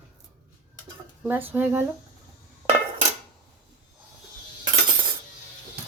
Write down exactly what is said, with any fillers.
ব্যাস হয়ে গেল।